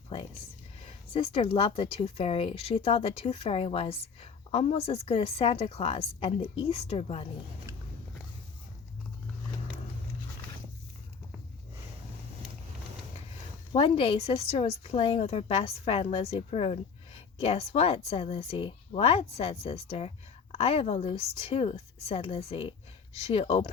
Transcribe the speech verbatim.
place. Sister loved the Tooth Fairy. She thought the Tooth Fairy was almost as good as Santa Claus and the Easter Bunny. One day, Sister was playing with her best friend, Lizzie Brune. "Guess what?" said Lizzie. "What?" said Sister. "I have a loose tooth," said Lizzie. She opened